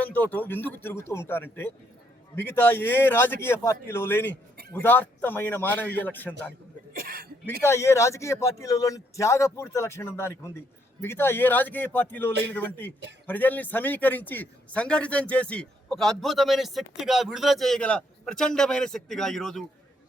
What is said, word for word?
తోటో ఎందుకు తిరుగుతూ ఉంటారంటే మిగతా ఏ రాజకీయ పార్టీలో లేని ఉదాత్తమైన మానవీయ లక్షణం దానికి ఉంది. మిగతా ఏ రాజకీయ పార్టీలో లేని త్యాగపూరిత లక్షణం దానికి ఉంది. మిగతా ఏ రాజకీయ పార్టీలో లేనటువంటి ప్రజల్ని సమీకరించి సంఘటితం చేసి ఒక అద్భుతమైన శక్తిగా విడుదల చేయగల ప్రచండమైన శక్తిగా ఈరోజు